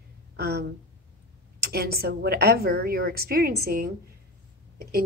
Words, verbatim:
Um, and so whatever you're experiencing in